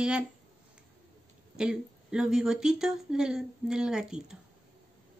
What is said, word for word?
llegan el, los bigotitos del, del gatito.